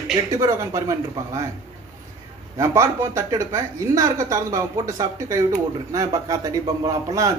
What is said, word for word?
எட்டு பேர் உட்காந்து பரிமாறிட்டு இருப்பாங்களா? நான் பாட்டு போக தட்டு எடுப்பேன், இன்னாருக்க திறந்து போட்டு சாப்பிட்டு கை விட்டு ஓட்டுரு. நான் பக்கா தடி பம்பரம் அப்பெல்லாம்